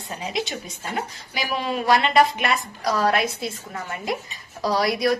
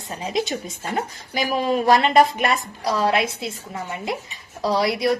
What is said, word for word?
అనేది చూపిస్తాను. మేము one and half glass rice తీసుకున్నామండి. ఇది